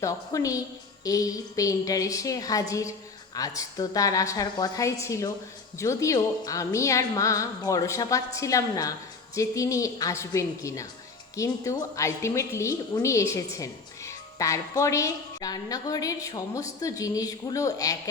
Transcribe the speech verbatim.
তখনই এই পেইন্টার এসে হাজির। আজ তো তার আসার কথাই ছিল, যদিও আমি আর মা ভরসা পাচ্ছিলাম না যে তিনি আসবেন কি না, কিন্তু আলটিমেটলি উনি এসেছেন। তারপরে রান্নাঘরের সমস্ত জিনিসগুলো এক